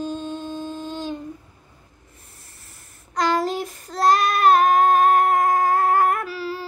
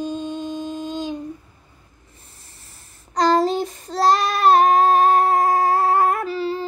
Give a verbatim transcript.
Alif Lam